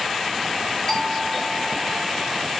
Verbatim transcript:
(no speech)